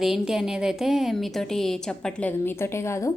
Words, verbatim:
అదేంటి అనేది అయితే మీతోటి చెప్పట్లేదు, మీతోటే కాదు